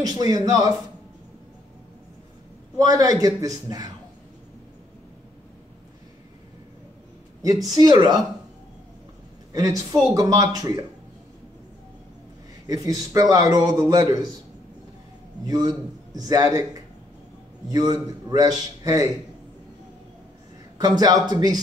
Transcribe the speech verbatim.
Strangely enough, why did I get this now? Yetzirah, in its full gematria, if you spell out all the letters, Yud, Zadik, Yud, Resh, Hey, comes out to be